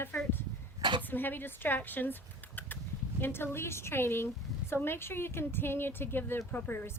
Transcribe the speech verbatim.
effort with some heavy distractions into leash training. So make sure you continue to give the appropriate response.